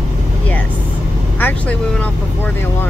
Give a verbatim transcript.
Yes. Actually, we went off before the alarm.